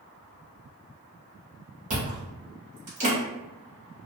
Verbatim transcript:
(no speech)